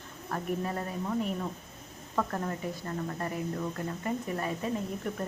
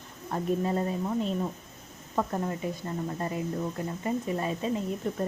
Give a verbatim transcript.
ఆ గిన్నెలనేమో నేను పక్కన పెట్టేసిన అనమాట రెండు. ఓకేనా ఫ్రెండ్స్, ఇలా అయితే నెయ్యి ప్రిపేర్